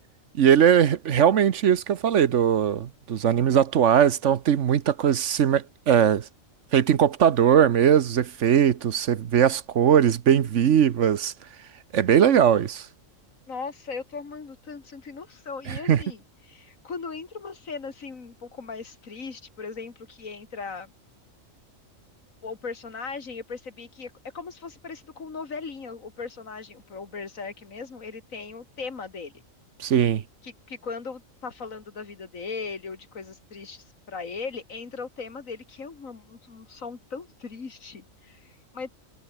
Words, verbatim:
E ele é realmente isso que eu falei do, dos animes atuais, então tem muita coisa sime- é, feita em computador mesmo, os efeitos, você vê as cores bem vivas. É bem legal isso. Nossa, eu tô amando tanto, você não tem noção. E assim, quando entra uma cena assim um pouco mais triste, por exemplo, que entra o personagem, eu percebi que é como se fosse parecido com novelinha. O personagem, o Berserk mesmo, ele tem o tema dele. Sim. Que, que quando tá falando da vida dele ou de coisas tristes pra ele, entra o tema dele, que é uma, um som tão triste. Mas